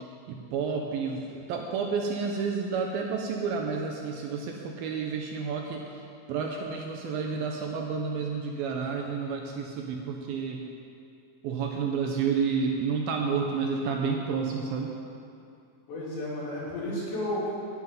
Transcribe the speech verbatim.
e pop, tá, pop assim às vezes dá até pra segurar, mas assim, se você for querer investir em rock, praticamente você vai virar só uma banda mesmo de garagem e não vai conseguir subir, porque o rock no Brasil ele não tá morto, mas ele tá bem próximo, sabe? Pois é, mano, é por isso que eu